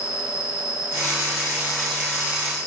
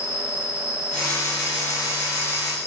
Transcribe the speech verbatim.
(no speech)